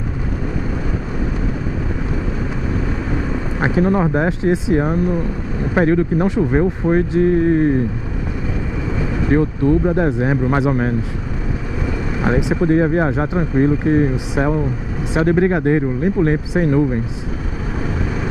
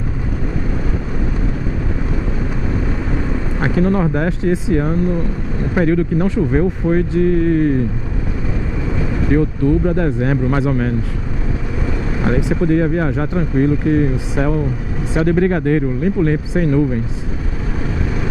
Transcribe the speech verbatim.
Aqui no Nordeste, esse ano, o período que não choveu foi de, de outubro a dezembro, mais ou menos. Ali você poderia viajar tranquilo, que o céu, céu de brigadeiro, limpo, limpo, sem nuvens.